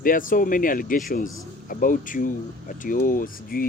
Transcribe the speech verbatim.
There are so many allegations about you at your sijui